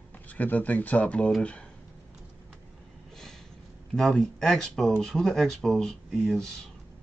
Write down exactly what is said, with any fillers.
Let's get that thing top loaded. Now the Expos, who the Expos is